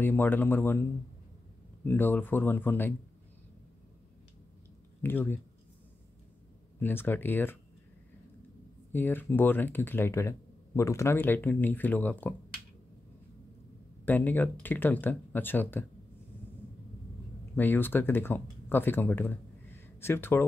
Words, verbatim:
ये model number one double four one four nine जो भी है। लेंस कार्ड एयर एयर बोल रहे हैं क्योंकि लाइट वेट है, बट उतना भी लाइट वेट नहीं फील होगा आपको। पहनने के बाद ठीक ठाक लगता है, अच्छा लगता है। मैं यूज़ करके दिखाऊँ, काफ़ी कंफर्टेबल है। सिर्फ थोड़ा